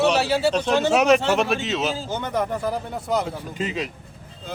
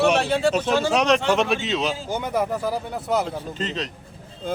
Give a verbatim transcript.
ਲਾਈ ਜਾਂਦੇ ਪੁੱਛੋ ਉਹਨਾਂ ਨੂੰ ਖਬਰ ਲੱਗੀ ਹੋਆ ਉਹ ਮੈਂ ਦੱਸਦਾ ਸਾਰਾ ਪਹਿਲਾਂ ਸਵਾਲ ਕਰ ਲਓ ਠੀਕ ਹੈ ਜੀ